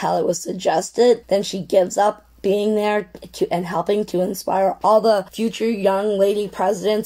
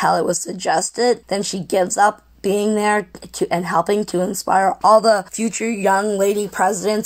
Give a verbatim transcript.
how it was suggested, then she gives up being there to and helping to inspire all the future young lady presidents